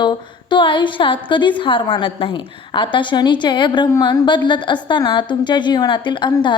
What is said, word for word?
तो आयुष्यात कधीच हार मानत नाही. आता शनीचे ब्रह्मांड बदलत असताना तुमच्या जीवनातील अंधार